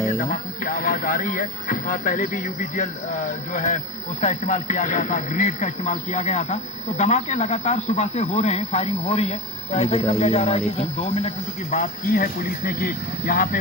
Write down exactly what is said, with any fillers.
धमाकों की आवाज़ आ रही है। पहले भी यूबीजीएल जो है उसका इस्तेमाल किया गया था, ग्रेनेड का इस्तेमाल किया गया था। तो धमाके लगातार सुबह से हो रहे हैं, फायरिंग हो रही है। तो ऐसा ही समझा जा रहा है कि दो मिनट की बात की है पुलिस ने कि यहाँ पे